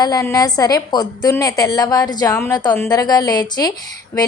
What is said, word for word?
అన్నా సరే పొద్దున్నే తెల్లవారుజామున తొందరగా లేచి